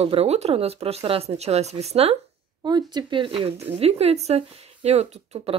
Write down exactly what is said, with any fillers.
Доброе утро. У нас в прошлый раз началась весна. Вот теперь и вот двигается. И вот тут, тут